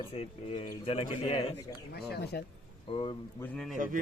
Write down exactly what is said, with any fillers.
से जला के लिया है वो बुझने नहीं